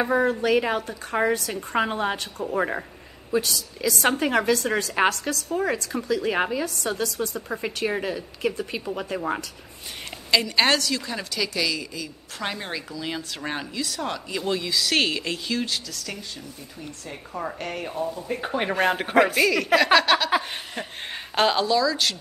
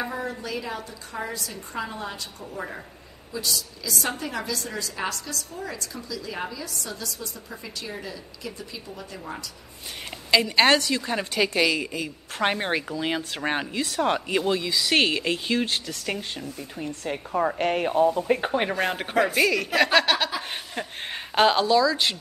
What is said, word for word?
ever laid out the cars in chronological order, which is something our visitors ask us for. It's completely obvious, so this was the perfect year to give the people what they want. And as you kind of take a, a primary glance around, you saw, well, you see a huge distinction between, say, car A all the way going around to car B. uh, a large